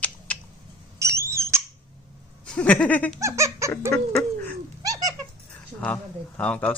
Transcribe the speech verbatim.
好好搞。